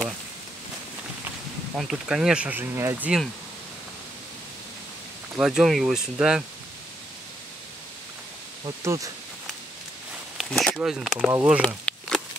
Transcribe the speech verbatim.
Он тут, конечно же, не один. Кладем его сюда. Вот тут еще один помоложе.